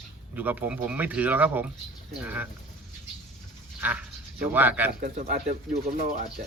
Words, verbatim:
อยู่กับผมผมไม่ถือหรอกครับผมนะฮะอ่ะเดี๋ยวว่ากันอาจจะอยู่กับเราอาจจะ